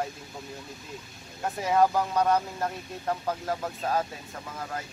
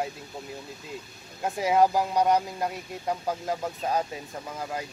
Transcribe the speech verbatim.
riding community. Kasi habang maraming nakikitang paglabag sa atin sa mga ride